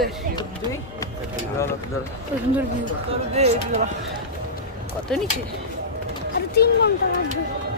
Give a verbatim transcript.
কত নিচে? আরে তিন ঘন্টা লাগবে।